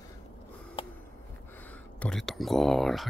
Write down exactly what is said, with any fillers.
どれとゴール